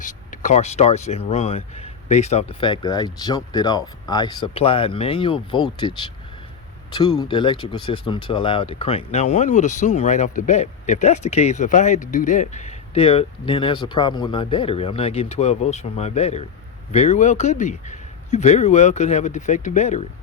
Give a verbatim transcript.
the car starts and run based off the fact that I jumped it off. I supplied manual voltage to the electrical system to allow it to crank. Now, one would assume right off the bat, if that's the case, if I had to do that, there, then there's a problem with my battery. I'm not getting twelve volts from my battery. Very well could be. You very well could have a defective battery.